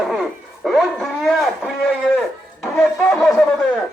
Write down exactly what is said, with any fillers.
ওই দুনিয়া দুনিয়া দুনিয়া তো ফসানো দেয়